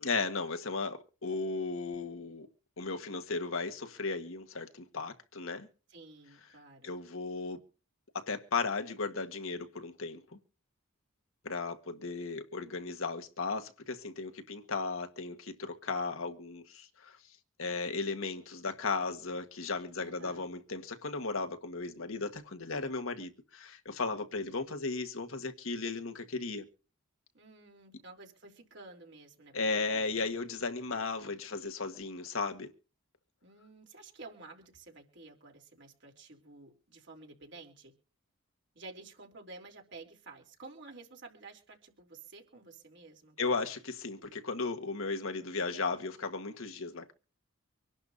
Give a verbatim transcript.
É, não, vai ser uma o o meu financeiro vai sofrer aí um certo impacto, né. Sim, claro. Eu vou até parar de guardar dinheiro por um tempo, para poder organizar o espaço, porque, assim, tenho que pintar, tenho que trocar alguns, eh, elementos da casa que já me desagradavam há Aham. muito tempo. Só que quando eu morava com meu ex-marido, até quando ele era meu marido, eu falava pra ele: "Vamos fazer isso, vamos fazer aquilo", e ele nunca queria. Hum, E é uma coisa que foi ficando mesmo, né, por conta da é, e aí eu desanimava de fazer sozinho, sabe. Hum, você acha que é um hábito que você vai ter agora, ser mais proativo de forma independente? Já identificou um problema, já pega e faz. Como uma responsabilidade pra, tipo, você com você mesmo? Eu acho que sim, porque quando o meu ex-marido viajava e eu ficava muitos dias na